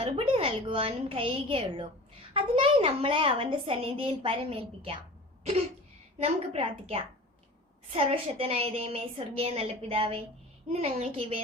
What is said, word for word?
മറുപടി നൽകുവാനും കഴിയുകയുള്ളൂ. അതിനായി നമ്മളെ അവന്റെ സന്നിധിയിൽ പരമേൽപ്പിക്കാം. നമുക്ക് പ്രാർത്ഥിക്കാം. സർവശക്തനായ ദൈവമേ, സ്വർഗീയ നല്ല പിതാവേ, ഇന്ന് ഞങ്ങൾക്ക് ഇവയെ